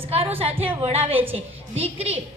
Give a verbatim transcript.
સંસ્કારો સાથે વળાવે છે. દીકરી